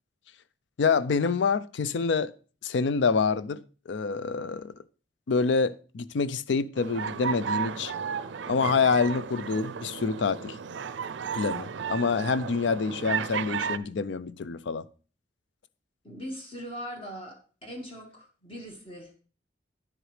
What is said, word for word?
Ya, benim var. Kesin de senin de vardır. Eee, böyle gitmek isteyip de böyle gidemediğin hiç ama hayalini kurduğun bir sürü tatil planı. Ama hem dünya değişiyor hem sen değişiyorsun gidemiyorsun bir türlü falan. Bir sürü var da en çok birisi.